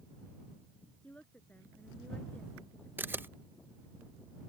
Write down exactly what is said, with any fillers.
He looked at them, and a new idea came to his mind.